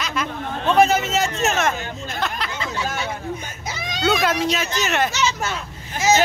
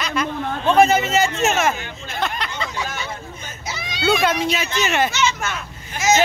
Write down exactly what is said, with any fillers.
On a miniature. Luca miniature.